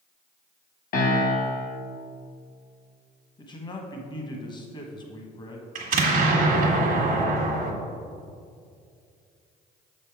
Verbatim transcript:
It should not be kneaded as stiff as wheat bread.